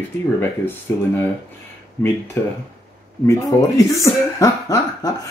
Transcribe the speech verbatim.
fifty. Rebecca's still in her mid to mid forties. Oh,